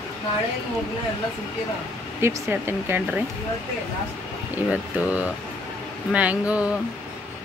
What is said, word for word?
Tips ಹೇಳ್ತೀನಿ ಕೇಳ್ರಿ. ಇವತ್ತು ಮ್ಯಾಂಗೋ